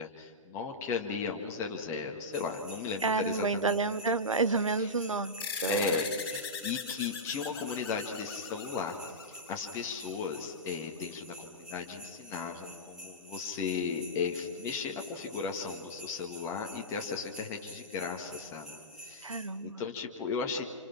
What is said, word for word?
Nokia seis um zero zero, sei lá, não me lembro agora Caramba, ainda exatamente. lembra mais ou menos o nome, que horror. É, e que tinha uma comunidade desse celular. As pessoas, eh, dentro da comunidade ensinavam como você, eh, mexer na configuração do seu celular e ter acesso à internet de graça, sabe. Caramba. Então, tipo, eu achei